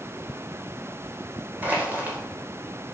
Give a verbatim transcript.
(no speech)